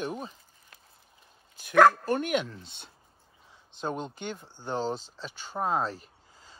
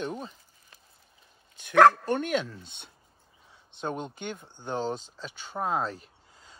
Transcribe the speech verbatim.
two, two onions. So we'll give those a try.